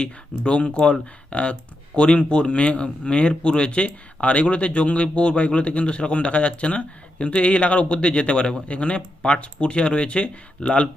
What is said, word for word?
ডোমকল, করিমপুর, মেহেরপুর রয়েছে। আর এগুলোতে জঙ্গিপুর বা এগুলোতে কিন্তু সেরকম দেখা যাচ্ছে না, কিন্তু এই এলাকার উপর দিয়ে যেতে পারে। এখানে পাটপুরিয়া রয়েছে, লাল